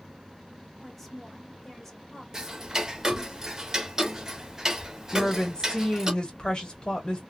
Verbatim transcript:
Once more, there is a plot. Mervyn, seeing his precious plot mis-